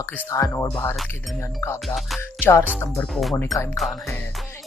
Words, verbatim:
पाकिस्तान और भारत के दरमियान मुकाबला चार सितंबर को होने का इम्कान है।